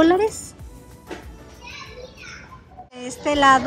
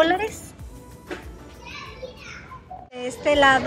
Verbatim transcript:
dólares. De este lado